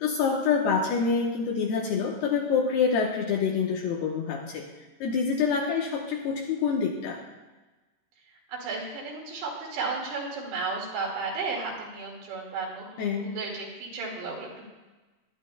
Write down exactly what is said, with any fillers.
তো সফটওয়্যার বাছাই নিয়ে কিন্তু দ্বিধা ছিল, তবে প্রক্রিয়াটা আর ক্রেটা দিয়ে কিন্তু শুরু করবো ভাবছি। তো ডিজিটাল আঁকায় সবচেয়ে কঠিন কোন দিকটা? আচ্ছা, এখানে হচ্ছে সবচেয়ে চ্যালেঞ্জ হয় হচ্ছে মাউস বা প্যাডে হাতের নিয়ন্ত্রণ বা নতুন হ্যাঁ। টুলের যে ফিচার গুলো ওগুলো একটু